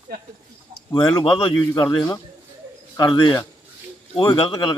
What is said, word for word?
mobile ਨੂੰ ਵੱਧ use ਕਰਦੇ ਹੈ ਨਾ ਕਰਦੇ ਆ ਉਹ ਗਲਤ ਗੱਲ